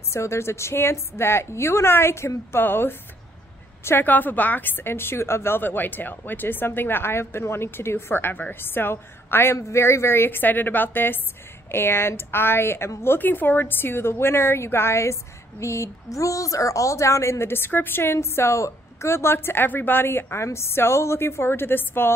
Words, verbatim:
So there's a chance that you and I can both check off a box and shoot a velvet whitetail, which is something that I have been wanting to do forever. So I am very, very excited about this, and I am looking forward to the winner, you guys. The rules are all down in the description, so good luck to everybody. I'm so looking forward to this fall.